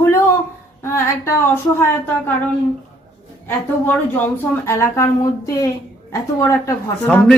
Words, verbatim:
হলেও একটা অসহায়তা, কারণ এত বড় জমসম এলাকার মধ্যে এত বড় একটা ঘটনা।